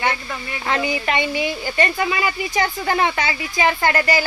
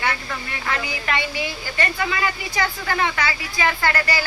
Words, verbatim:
एकदम आणि ताईंनी त्यांचा मनात विचार सुद्धा नव्हता, अगदी चार साड्या द्यायला